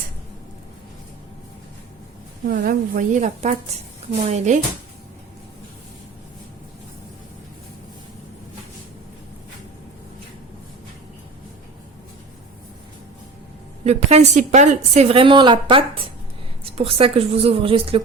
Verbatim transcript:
Voilà, vous voyez la pâte, comment elle est. Le principal, c'est vraiment la pâte. C'est pour ça que je vous ouvre juste le